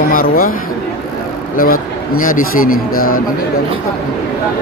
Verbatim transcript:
Marwah lewatnya di sini dan ini udah mantap.